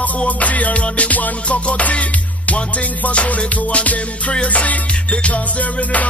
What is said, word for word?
home beer and the one cockatoo. One thing for sure, the two of them crazy, because they're in the